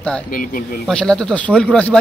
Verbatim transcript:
बिल्कुल बिल्कुल माशाल्लाह। तो, तो सोहेल कुरैशी भाई